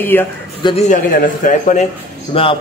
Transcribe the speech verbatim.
जल्दी से जाके जाना सब्सक्राइब करें। मैं